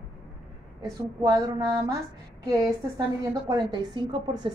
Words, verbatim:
Es un cuadro nada más, que este está midiendo cuarenta y cinco por